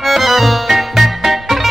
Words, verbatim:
(no speech)